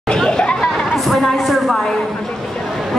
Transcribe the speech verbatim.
When I survived,